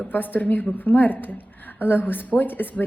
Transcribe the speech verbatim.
Пастор міг би померти, але Господь зберіг